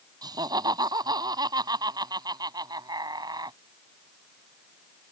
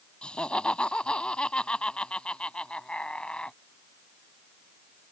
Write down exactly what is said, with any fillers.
(no speech)